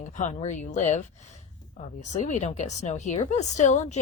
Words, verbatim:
upon where you live. Obviously, we don't get snow here, but still,